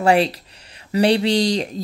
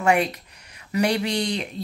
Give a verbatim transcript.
Like maybe